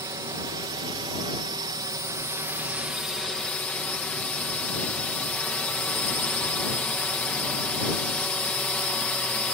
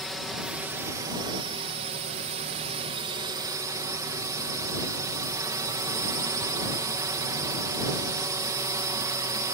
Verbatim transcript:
(no speech)